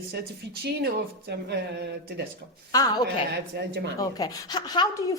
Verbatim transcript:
It's, it's Ficino of um, uh, tedesco. Ah, okay. Uh, it's uh, Germania. Okay. H- how do you